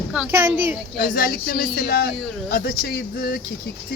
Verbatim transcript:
Kanka kendi özellikle mesela adaçayıydı, kekikti.